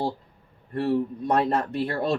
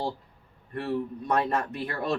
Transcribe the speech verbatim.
who might not be here. Oh,